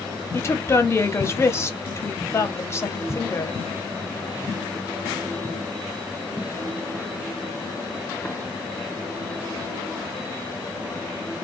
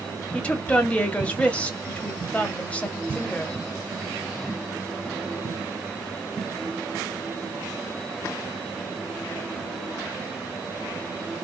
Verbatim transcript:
He took Don Diego's wrist between the thumb and the second finger.